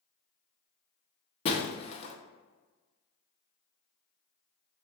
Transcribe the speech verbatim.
(no speech)